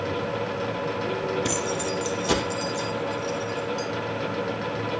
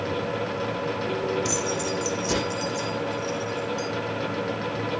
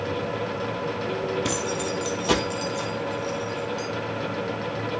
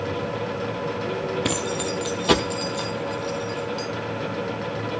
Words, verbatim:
(no speech)